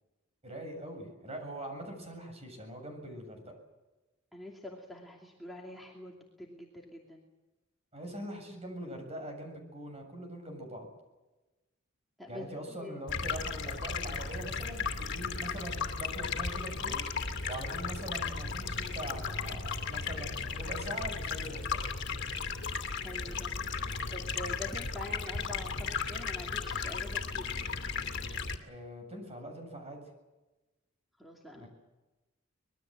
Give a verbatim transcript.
رايق قوي رايق، هو عامة في سهل حشيش يعني، هو جنب الغردقة. انا نفسي اروح سهل حشيش، بيقولوا عليها حلوه جدا جدا جدا. يعني سهل حشيش جنب الغردقة جنب الجونة، كل دول جنب بعض. لا يعني انت بس اصلا لو انت رايحة الغردقة بالعربية مثلا، بتجيب مثلا تاخد كده كتير، وعلى طول مثلا هتمشي بتاع مثلا ربع ساعة بتوصلي الغردقة. حلو ده. طب ده تنفع يعني اربع خمس ايام؟ انا ما عنديش اجازه كتير. آه، تنفع، لا تنفع عادي. خلاص لا انا يعني.